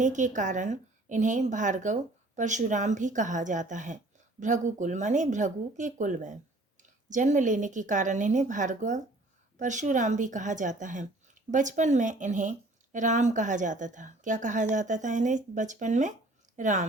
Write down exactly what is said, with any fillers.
के कारण इन्हें भार्गव परशुराम भी कहा जाता है। भृगुकुल माने भृगु के कुल में जन्म लेने के कारण इन्हें भार्गव परशुराम भी कहा जाता है। बचपन में इन्हें राम कहा जाता था। क्या कहा जाता था इन्हें बचपन में? राम।